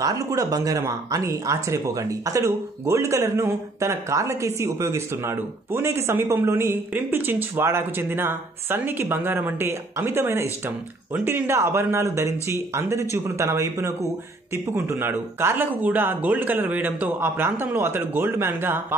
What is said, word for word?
కార్లు కూడా బంగారమా అని ఆశ్చర్యపోకండి. అతడు గోల్డ్ కలర్ ను తన కార్లకేసి ఉపయోగిస్తున్నాడు. పూణేకి సమీపంలోని ప్రింపిచించ్ వాడాకు చెందిన సన్నీకి బంగారం అంటే అమితమైన ఇష్టం. ఒంటి నిండా ఆభరణాలు ధరించి అందరి చూపును తన వైపునకు తిప్పుకుంటున్నాడు. కార్లకు కూడా గోల్డ్ కలర్ వేయడంతో ఆ ప్రాంతంలో అతడు గోల్డ్ మ్యాన్ గా